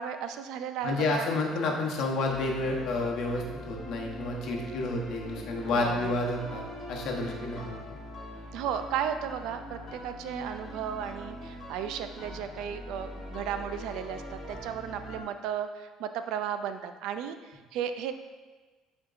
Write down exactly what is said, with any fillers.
त्यावेळी असं झालेलं आहे म्हणजे बघा. असं म्हणतो ना आपण संवाद वेगळे अ, व्यवस्थित होत नाही किंवा चिड-चिड होते एक दुसऱ्याने वादविवाद होतात अशा दृष्टीने. हो, काय होतं बघा, प्रत्येकाचे अनुभव आणि आयुष्यातल्या ज्या काही अ, घडामोडी झालेल्या असतात, त्याच्यावरून आपले मतं मतप्रवाह बनतात आणि हे हे